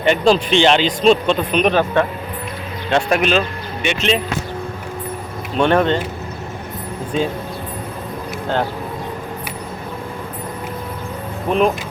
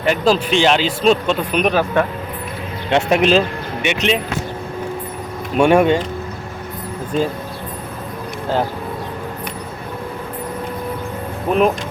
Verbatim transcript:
একদম ফ্রি আর স্মুথ, কত সুন্দর রাস্তা। রাস্তাগুলো দেখলে মনে হবে যে কোনো